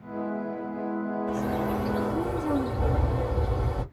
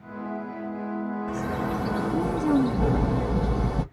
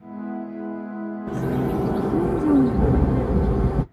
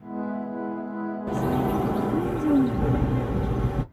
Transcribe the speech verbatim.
(no speech)